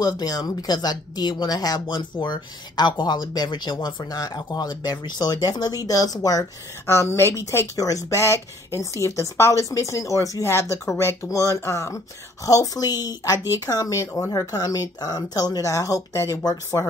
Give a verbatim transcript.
of them because I did want to have one for alcoholic beverage and one for non-alcoholic beverage. So it definitely does work. Um, maybe take yours back and see if the spout is missing or if you have the correct one. Um, hopefully, I did comment on her comment um, telling her that I hope that it worked for her